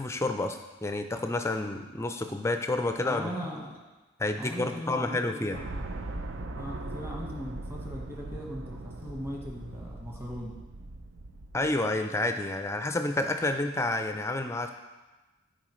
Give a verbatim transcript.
في الشوربه اصلا، يعني تاخد مثلا نص كوبايه شوربه كده اه ولا- انا هيديك عملت برضه طعم حلو فيها. اه في بقى عملت من فترة كبيرة كده، كنت بخففه بمية المكرونة. ايوه ايوه، انت عادي يعني على حسب انت الاكله اللي انت ع- يعني عامل معاك